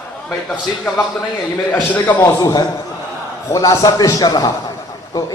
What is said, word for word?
भाई तफसील का वक्त नहीं है, ये मेरे अशरे का मौजू है, खुलासा पेश कर रहा।